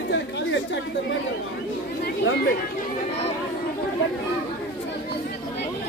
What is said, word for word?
खाली